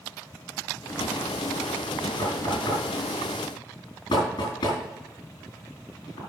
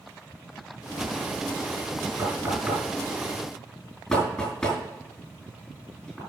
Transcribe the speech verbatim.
(no speech)